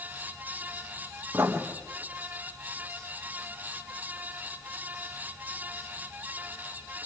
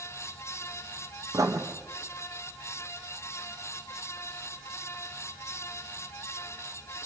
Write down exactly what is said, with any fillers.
(no speech)